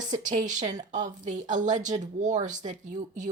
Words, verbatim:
recitation of the alleged wars that you, you